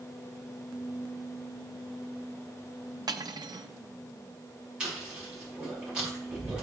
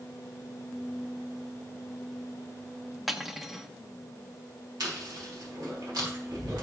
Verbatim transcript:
(no speech)